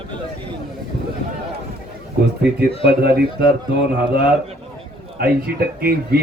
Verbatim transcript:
कुस्ती चितपट झाली तर दोन हजार ऐंशी टक्के